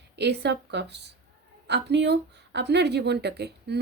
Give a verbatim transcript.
এসব কাপস আপনিও আপনার জীবনটাকে